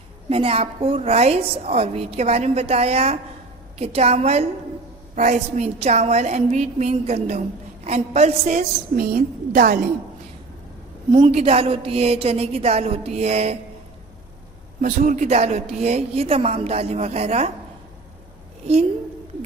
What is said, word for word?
मैंने आपको राइस और वीट के बारे में बताया कि चावल, राइस मीन चावल एंड वीट मीन गंदम एंड पल्सेस मीन दालें। मूंग की दाल होती है, चने की दाल होती है, मसूर की दाल होती है, ये तमाम दालें वगैरह इन